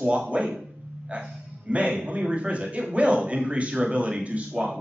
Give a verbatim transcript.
squat weight. That may, let me rephrase that. It will increase your ability to squat weight.